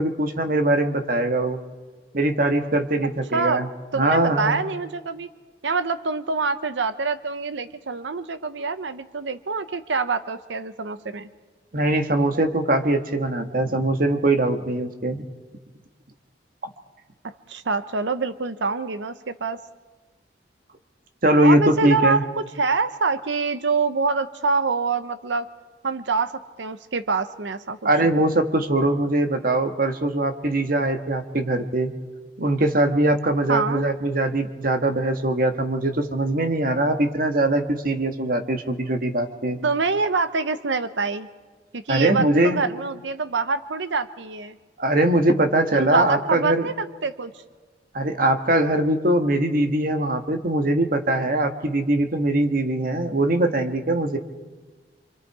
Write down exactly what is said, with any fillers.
भी पूछना मेरे बारे में बताएगा वो, मेरी तारीफ करते नहीं थकेगा। अच्छा, तुमने बताया हाँ। नहीं मुझे कभी। या मतलब तुम तो वहां से जाते रहते होंगे, लेके चलना मुझे कभी यार, मैं भी तो देखूं आखिर क्या बात है उसके ऐसे समोसे में। नहीं नहीं, समोसे तो काफी अच्छे बनाता है, समोसे में कोई डाउट नहीं है उसके। अच्छा चलो, बिल्कुल जाऊंगी मैं उसके पास। चलो और ये तो वैसे ठीक है। वहाँ कुछ है ऐसा कि जो बहुत अच्छा हो और मतलब हम जा सकते हैं उसके पास में, ऐसा कुछ? अरे वो सब तो छोड़ो, मुझे ये बताओ, परसों जो आपके जीजा आए थे आपके घर पे, उनके साथ भी आपका मजाक हाँ। मजाक में ज्यादा ज्यादा बहस हो गया था। मुझे तो समझ में नहीं आ रहा आप इतना ज्यादा क्यों सीरियस हो जाते हो छोटी छोटी बात पे। तुम्हें ये बातें किसने बताई? क्योंकि ये अरे बातें मुझे तो घर में होती है तो बाहर थोड़ी जाती है। अरे मुझे पता तुम चला ज्यादा आपका खबर घर। नहीं रखते कुछ? अरे आपका घर भी तो, मेरी दीदी है वहां पे तो मुझे भी पता है, आपकी दीदी भी तो मेरी दीदी है, वो नहीं बताएंगे क्या मुझे।